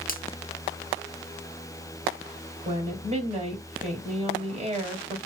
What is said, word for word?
When at midnight, faintly on the air,